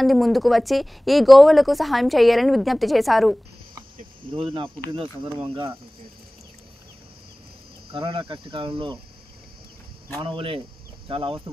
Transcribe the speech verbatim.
మంది ముందుకు వచ్చి ఈ గోవులకు సహాయం చేయాలని విజ్ఞప్తి చేశారు. ఈరోజు నా పుట్టినరోజు సందర్భంగా కరోనా కష్టకాలంలో మానవులే చాలా అవస్థ